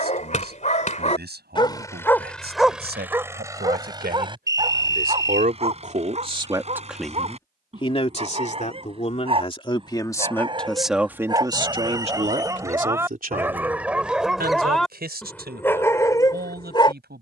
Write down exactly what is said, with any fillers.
customers in this horrible fence and set upright again, and this horrible court swept clean. He notices that the woman has opium smoked herself into a strange likeness of the Chinaman, and are kissed to her all the people